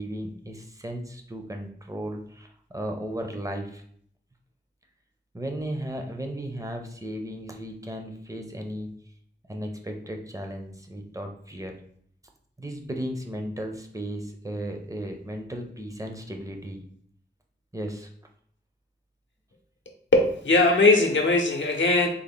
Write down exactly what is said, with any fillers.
giving a sense to control uh, over life. When we, ha- when we have savings, we can face any unexpected challenge without fear. This brings mental space, uh, uh, mental peace, and stability. Yes. Yeah, amazing, amazing. Again,